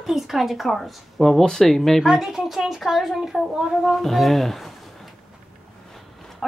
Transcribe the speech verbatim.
these kinds of cars. Well, we'll see. Maybe. How they can change colors when you put water on them? Oh, yeah.